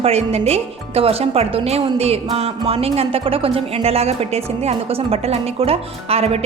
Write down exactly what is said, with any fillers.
పడిందండి. ఇంకా వర్షం పడుతూనే ఉంది. మా మార్నింగ్ అంతా కూడా కొంచెం ఎండలాగా పెట్టేసింది. అందుకోసం బట్టలన్నీ కూడా ఆరబెట్టి